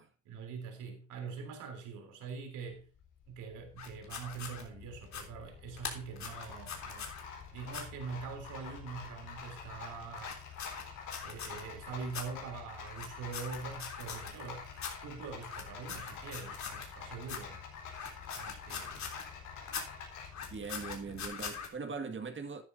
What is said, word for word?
Y una velita, sí. A los hay más agresivos, los hay que, que, que van a ser maravillosos, pero claro, eso sí que no... Digamos que el mercado solo hay uno, realmente está, eh, está habilitado para el uso de todo. Tú puedes buscar uno si quieres, está seguro. Bien, bien, bien, bien. Bueno, Pablo, yo me tengo